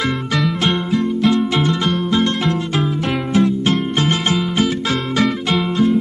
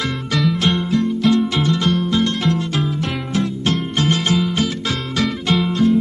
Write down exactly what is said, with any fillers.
(no speech)